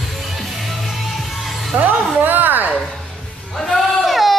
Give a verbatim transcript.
Oh my! I know!